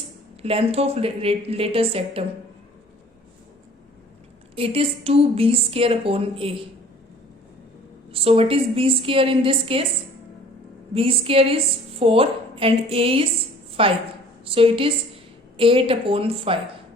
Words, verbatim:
length of later septum. It is two b square upon a. So what is b square in this case? B square is four and a is five. So it is eight upon five.